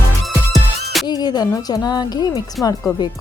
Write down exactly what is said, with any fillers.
ಈಗ ಇದನ್ನು ಚೆನ್ನಾಗಿ ಮಿಕ್ಸ್ ಮಾಡ್ಕೋಬೇಕು.